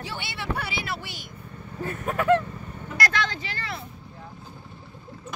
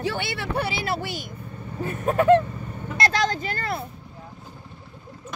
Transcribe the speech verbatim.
You even put in a weave. That's Dollar General.